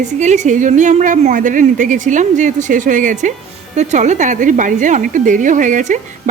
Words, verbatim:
Basically সেই জন্যই আমরা ময়দাটা নিতে গেছিলাম, যেহেতু শেষ হয়ে গেছে। তো চলো তাড়াতাড়ি বাড়ি যাই, অনেকটা দেরিও হয়ে গেছে।